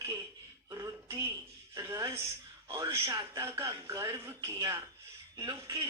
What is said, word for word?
के रुद्धि रस और शाता का गर्व किया। लोग के